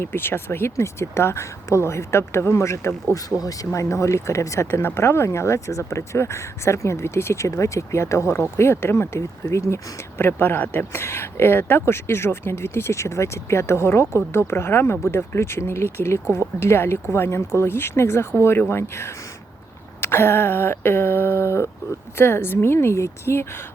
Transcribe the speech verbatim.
під час вагітності та пологів. Тобто ви можете у свого сімейного лікаря взяти направлення, але це запрацює з серпня дві тисячі двадцять п'ятого року і отримати відповідні препарати. Також із жовтня дві тисячі двадцять п'ятого року до програми буде включені ліки для лікування онкологічних захворювань. Це зміни, які